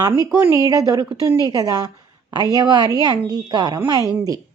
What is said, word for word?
ఆమెకు నీడ దొరుకుతుంది కదా. అయ్యవారి అంగీకారం అయింది.